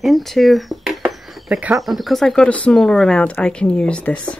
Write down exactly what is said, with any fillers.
into the cup, and because I've got a smaller amount I can use this